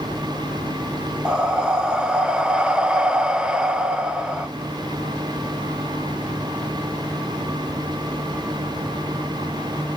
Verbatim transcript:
(no speech)